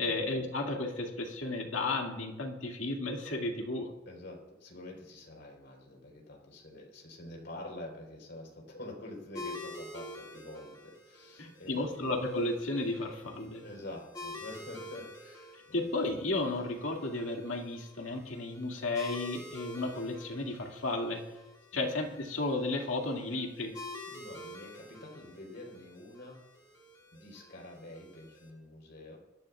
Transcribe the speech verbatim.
È è usata questa espressione da anni in tanti film e serie TV. Esatto, sicuramente ci sarà immagino, perché tanto se ne se se ne parla è perché sarà stata una collezione che è stata fatta più volte. Ti E mostro la mia collezione di farfalle. Esatto. Che poi io non ricordo di aver mai visto, neanche nei musei, ehm, una collezione di farfalle. Cioè sempre e solo delle foto nei libri. No, mi è capitato di vederne una di scarabei, penso in un museo